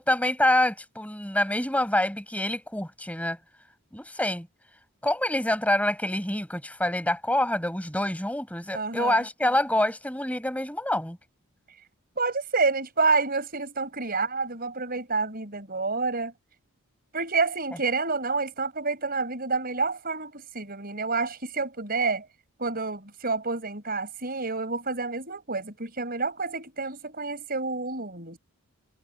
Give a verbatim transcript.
também tá, tipo, na mesma vibe que ele curte, né? Não sei. Como eles entraram naquele rio que eu te falei da corda, os dois juntos, eu, eu Aham. acho que ela gosta e não liga mesmo, não. Pode ser, né? Tipo, ai, meus filhos estão criados, vou aproveitar a vida agora. Porque, assim, querendo ou não, eles estão aproveitando a vida da melhor forma possível, menina. Eu acho que se eu puder, quando eu- se eu aposentar assim, eu, eu vou fazer a mesma coisa. Porque a melhor coisa que tem é você conhecer o, o mundo.